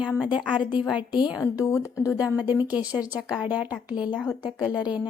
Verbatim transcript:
ह्यामध्ये अर्धी वाटी दूध दुधामध्ये मी केशरच्या काड्या टाकलेल्या होत्या कलर येण्या